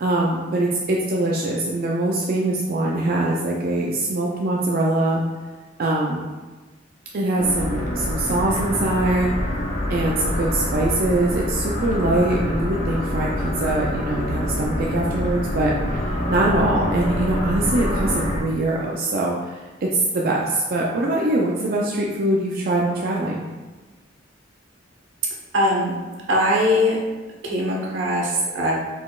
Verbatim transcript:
Um, but it's it's delicious, and their most famous one has like a smoked mozzarella. Um, it has some some sauce inside and some good spices. It's super light. You would think fried pizza, you know, you'd have a stomachache afterwards, but not at all. And you know, honestly, it costs like three euros, so it's the best. But what about you? What's the best street food you've tried while traveling? Um, I came across a